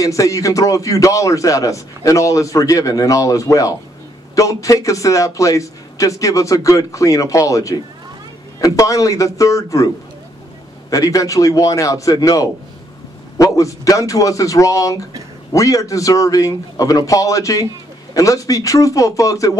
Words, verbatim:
and say you can throw a few dollars at us and all is forgiven and all is well. Don't take us to that place. Just give us a good, clean apology. And finally, the third group that eventually won out said, no, what was done to us is wrong. We are deserving of an apology. And let's be truthful, folks, that